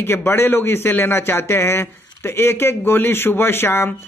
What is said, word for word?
के बड़े लोग इसे लेना चाहते हैं तो एक एक गोली सुबह शाम